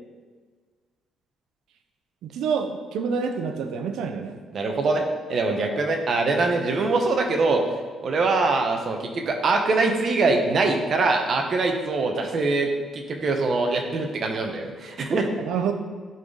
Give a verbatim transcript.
一度虚無だねってなっちゃうとやめちゃうんよね。なるほどね。でも逆ね、あれだね、自分もそうだけど、俺はその結局アークナイツ以外ないから、アークナイツを惰性結局そのやってるって感じなんだよ。なるほど。